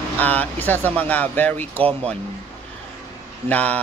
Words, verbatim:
uh, isa sa mga very common na